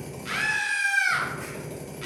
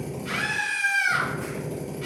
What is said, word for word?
(no speech)